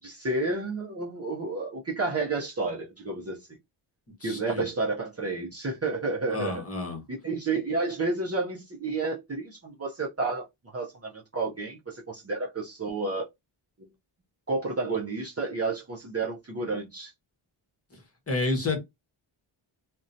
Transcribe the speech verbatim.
de ser o, o que carrega a história, digamos assim. Que leva a história para frente. Ah, ah. E, tem, e às vezes eu já me... E é triste quando você está num relacionamento com alguém que você considera a pessoa co-protagonista e ela te considera um figurante. É, isso é